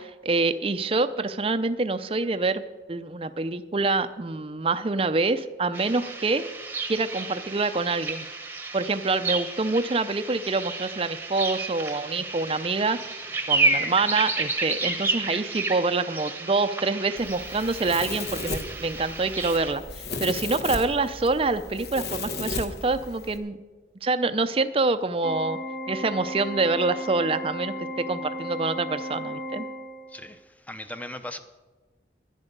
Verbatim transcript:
Eh, y yo personalmente no soy de ver una película más de una vez, a menos que quiera compartirla con alguien. Por ejemplo, me gustó mucho una película y quiero mostrársela a mi esposo, o a un hijo, o a una amiga, o a una hermana. Este, entonces ahí sí puedo verla como dos, tres veces mostrándosela a alguien porque me, me encantó y quiero verla. Pero si no, para verla sola, las películas, por más que me haya gustado, es como que ya no, no siento como esa emoción de verla sola, a menos que esté compartiendo con otra persona, ¿viste? Sí, a mí también me pasa.